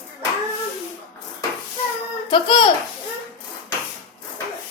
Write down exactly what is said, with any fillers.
Toku.